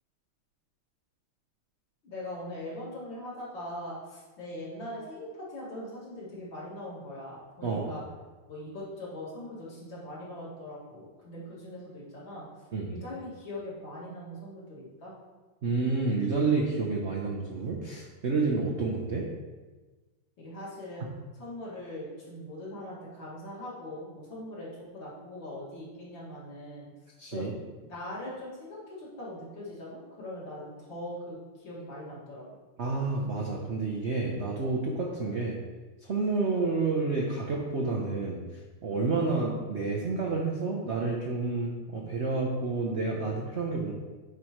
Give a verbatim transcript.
내가 오늘 앨범 정리하다가 내 옛날에 생일 파티 하던 사진들이 되게 많이 나온 거야. 어, 보니까 뭐 이것저것 선물도 진짜 많이 받았더라고. 근데 그 중에서도 있잖아. 음, 유달리 기억에 많이 남는 선물들이 있다. 음, 유달리 기억에 많이 남는 선물? 예를 들면 어떤 건데? 이게 사실은 선물을 준 모든 사람한테 감사하고 뭐 선물에 좋고 나쁘고가 어디 있겠냐마는 또 그치. 나를 좀 생각해줬다고 느껴지잖아? 그러면 나는 더 그 기억이 많이 남더라고. 아, 맞아. 근데 이게 나도 똑같은 게 선물의 가격보다는 어, 얼마나 내 생각을 해서 나를 좀 어, 배려하고 내가 나한테 필요한 게